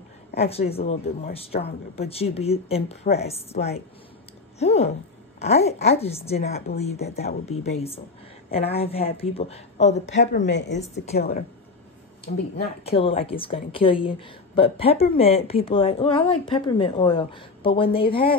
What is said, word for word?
Actually, it's a little bit more stronger, but you'd be impressed. Like, hmm, I, I just did not believe that that would be basil. And I've had people, oh, the peppermint is the killer. Be not killer like it's going to kill you, but peppermint, people are like, oh, I like peppermint oil. But when they've had